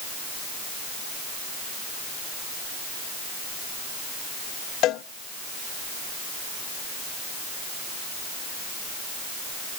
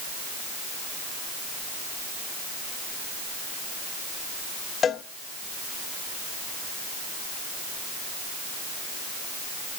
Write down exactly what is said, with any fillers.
(no speech)